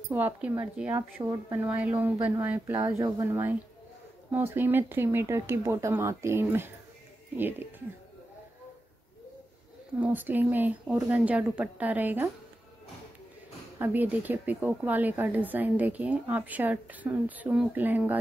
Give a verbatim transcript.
वो आपकी मर्ज़ी, आप शॉर्ट बनवाएं, लॉन्ग बनवाएं, प्लाजो बनवाएं। मोस्टली में थ्री मीटर की बॉटम आती है इनमें, ये देखें। मोस्टली में ऑर्गेन्जा दुपट्टा रहेगा। अब ये देखिए पिकॉक वाले का डिज़ाइन देखिए। आप शर्ट, सूट, लहंगा